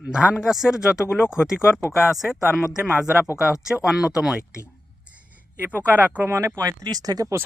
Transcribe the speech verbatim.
ধান গাছের যতগুলো ক্ষতিকর পোকা আছে তার মধ্যে মাজরা পোকা হচ্ছে অন্যতম একটি। এ পোকার আক্রমণে পঁয়ত্রিশ থেকে